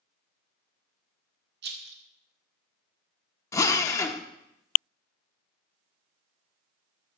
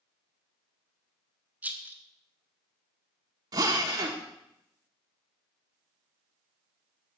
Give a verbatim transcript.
(no speech)